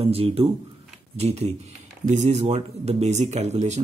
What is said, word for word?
G two, G three. This is what the basic calculation.